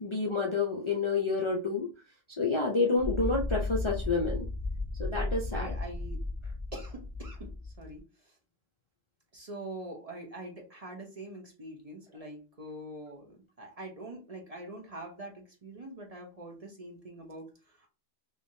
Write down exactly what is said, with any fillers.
be a mother in a year or two. So yeah, they don't do not prefer such women. So that is sad. I sorry. So I I d- had a same experience. Like uh, I, I don't like I don't have that experience, but I've heard the same thing about